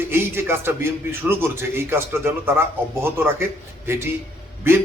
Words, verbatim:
এই যে কাজটা বিএনপি শুরু করেছে এই কাজটা যেন তারা অব্যাহত রাখে, এটি